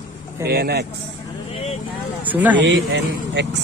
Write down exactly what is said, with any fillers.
A N X. सुना है? A N X.